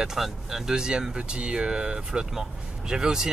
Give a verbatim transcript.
Être un, un deuxième petit euh, flottement. J'avais aussi